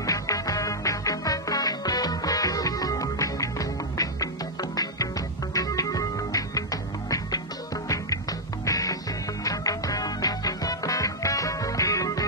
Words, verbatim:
(no speech)